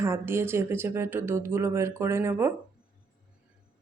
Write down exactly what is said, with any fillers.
হাত দিয়ে চেপে চেপে একটু দুধগুলো বের করে নেব।